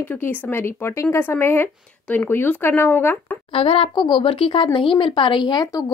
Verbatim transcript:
क्योंकि इस समय रिपोर्टिंग का समय है तो इनको यूज़ करना होगा। अगर आपको गोबर की खाद नहीं मिल पा रही है तो